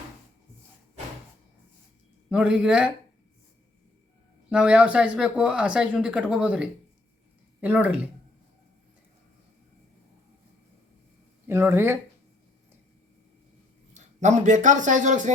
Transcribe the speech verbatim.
ನೋಡಿರಿ ಈಗ ನಾವು ಯಾವ ಸೈಜ್ ಬೇಕೋ ಆ ಸೈಜ್ ಉಂಡೆ ಕಟ್ಕೋಬೋದು ರೀ. ಇಲ್ಲಿ ನೋಡ್ರಿ, ಇಲ್ಲಿ ಇಲ್ಲಿ ನೋಡ್ರಿ ನಮ್ಗೆ ಬೇಕಾದ ಸೈಜ್ ಒಳಗೆ